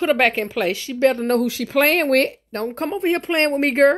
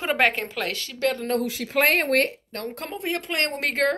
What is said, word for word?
Put her back in place. She better know who she playing with. Don't come over here playing with me, girl.